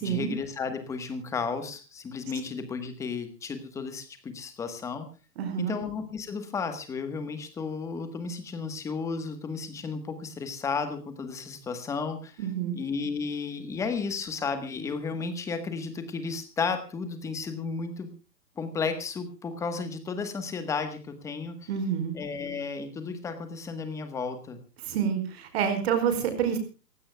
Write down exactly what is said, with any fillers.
De Sim. regressar depois de um caos, simplesmente depois de ter tido todo esse tipo de situação. Então Aham. não tem sido fácil, eu realmente tô tô me sentindo ansioso, tô me sentindo um pouco estressado com toda essa situação, Uhum. e e é isso, sabe. Eu realmente acredito que listar tudo tem sido muito complexo por causa de toda essa ansiedade que eu tenho, Uhum. eh, e tudo o que tá acontecendo à minha volta. Sim. É, então você preci